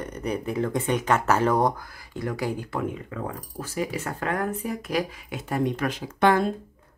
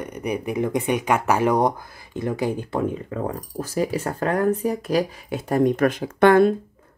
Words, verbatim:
de, de lo que es el catálogo y lo que hay disponible. Pero bueno, usé esa fragancia que está en mi Project Pan.